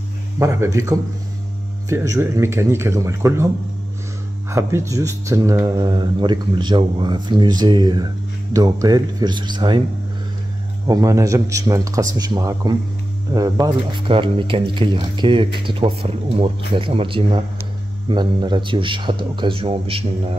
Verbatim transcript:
مرحبا بكم في أجواء الميكانيك هذوما كلهم. حبيت جوست نوريكم الجو في الموزي دوبيل في ريسرسهايم، وما نجمتش ما نتقاسمش معاكم بعض الافكار الميكانيكيه هكاك تتوفر الامور بطبيعه الامر. ديما ما نراتيوش حتى اوكازيون باش